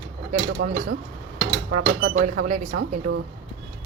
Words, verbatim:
তেলটো কম দিছোঁ পৰাপক্ষত বইল খাবলৈ বিচাৰোঁ, কিন্তু